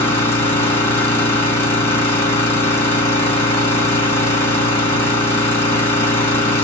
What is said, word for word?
(no speech)